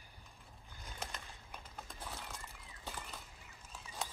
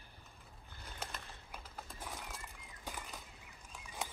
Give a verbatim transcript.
(no speech)